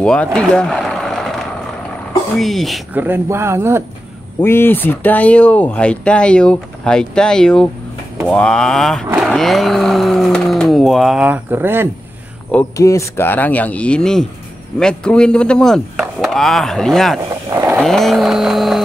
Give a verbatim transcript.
Dua, tiga. Wih, keren banget. Wih, si Tayo. Hai Tayo. Hai Tayo. Wah, neng. Wah, keren. Oke, sekarang yang ini McQueen, teman-teman. Wah, lihat. Neng.